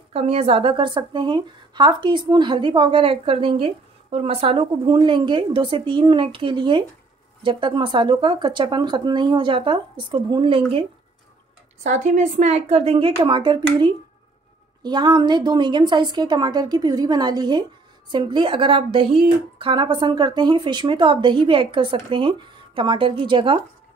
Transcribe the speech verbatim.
कम या ज़्यादा कर सकते हैं। हाफ टी स्पून हल्दी पाउडर ऐड कर देंगे और मसालों को भून लेंगे दो से तीन मिनट के लिए, जब तक मसालों का कच्चापन ख़त्म नहीं हो जाता। इसको भून लेंगे। साथ ही में इसमें ऐड कर देंगे टमाटर प्यूरी। यहाँ हमने दो मीडियम साइज़ के टमाटर की प्यूरी बना ली है। सिंपली अगर आप दही खाना पसंद करते हैं फ़िश में तो आप दही भी ऐड कर सकते हैं टमाटर की जगह।